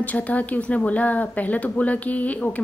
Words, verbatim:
अच्छा था कि उसने बोला, पहले तो बोला कि ओके